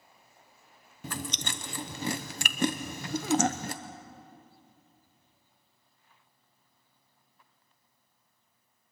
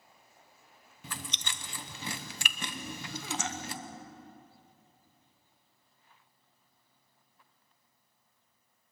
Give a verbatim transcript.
(no speech)